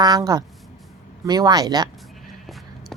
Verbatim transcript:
ทางค่ะไม่ไหวแล้ว